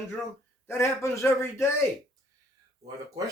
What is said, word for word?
syndrome. That happens every day. Well, the question